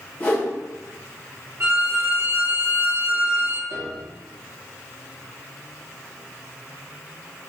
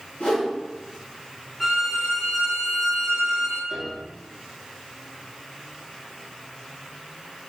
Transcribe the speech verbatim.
(no speech)